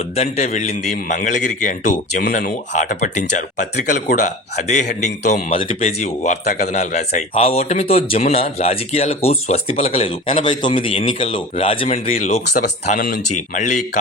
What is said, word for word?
వద్దంటే వెళ్ళింది మంగళగిరికి అంటూ జమునను ఆట పట్టించారు. పత్రికలు కూడా అదే హెడ్డింగ్ తో మొదటి పేజీ వార్తా కథనాలు రాశాయి. ఆ ఓటమితో జమున రాజకీయాలకు స్వస్తి పలకలేదు. ఎనభై తొమ్మిది ఎన్నికల్లో రాజమండ్రి లోక్సభ స్థానం నుంచి మళ్లీ